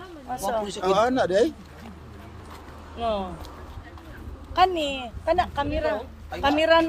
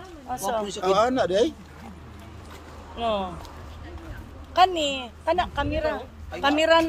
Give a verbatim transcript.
Ang anak day? No. Kani, kana kamera. Kamera